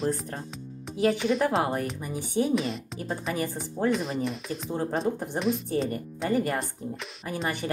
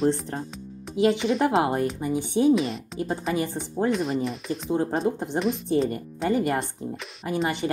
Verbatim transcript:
быстро. Я чередовала их нанесение, и под конец использования текстуры продуктов загустели, стали вязкими. Они начали